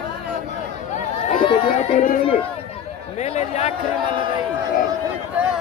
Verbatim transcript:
मेले जी आखिरी मन रही।